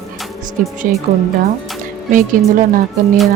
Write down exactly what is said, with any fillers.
skip చేయకుండా మీకు ఇందులో నాకు నేను